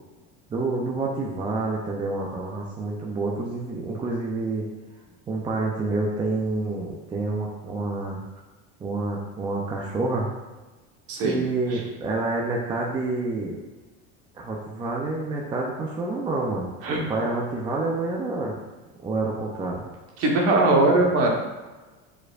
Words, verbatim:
do, do Motivale, entendeu? É uma, é uma raça muito boa. Inclusive, inclusive um parente meu tem, tem uma, uma, uma, uma cachorra Sei. que ela é metade Rottweiler e metade cachorro não, mano. O pai é Rottweiler e a mãe era, ou era o contrário. Que da hora, mano.